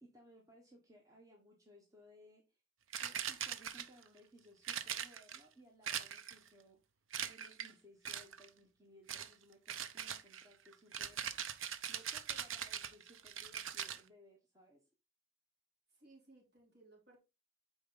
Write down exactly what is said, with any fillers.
Y también me pareció que había mucho esto de que se encontraron un edificio súper moderno y al lado del edificio de mil seiscientos, mil quinientos, es una cosa que me encontraste súper loco, pero a la vez es súper divertido de ver, ¿sabes? Sí, sí, te entiendo perfectamente.